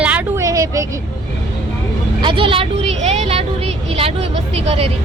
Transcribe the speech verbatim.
લાડુ એ હે ભેગી આ જો લાડુરી એ લાડુરી ઈ લાડુ એ મસ્તી કરે રી